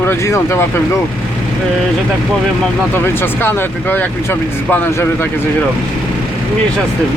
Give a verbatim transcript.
Rodziną to łapę w dół, yy, że tak powiem, mam na to wyczaskane, tylko jak mi trzeba być dzbanem, żeby takie coś robić. Mniejsza z tym.